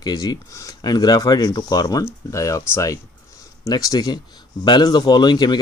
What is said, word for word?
kg and graphite into carbon dioxide. Next देखिए, balance the following chemical